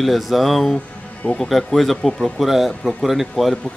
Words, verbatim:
lesão ou qualquer coisa, pô, procura, procura a Nicole, porque